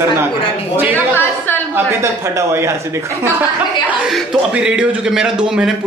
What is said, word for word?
मेरा पाँच साल अभी तक फटा हुआ है यहाँ से देखो। तो अभी रेडी हो चुके, मेरा दो महीने